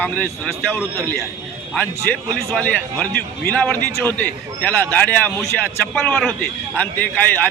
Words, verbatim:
काँग्रेस रस्त्यावर उतरली आहे आणि जे पोलीसवाले वर्दी विना वर्दीचे होते त्याला दाड्या मुश्या चप्पलवर होते आणि ते काय